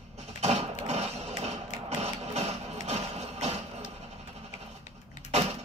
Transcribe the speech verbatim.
(no speech)